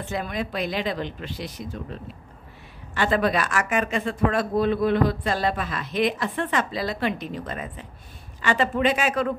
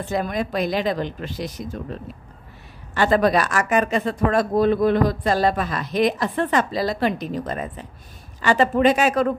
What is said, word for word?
असल्यामुळे पहिल्या डबल क्रोशेशी जोडून घ्या. आता बघा आकार कसा थोडा गोल गोल होत चालला पहा. हे असंच आपल्याला कंटिन्यू करायचं आहे. आता पुढे काय करू,